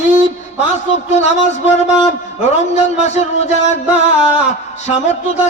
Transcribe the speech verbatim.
পাঁচ ওয়াক্ত নামাজ পড়বা, রমজান মাসের রোজা রাখবা, সামর্থ্য